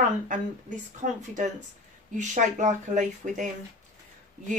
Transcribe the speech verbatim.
and this confidence, you shake like a leaf within. You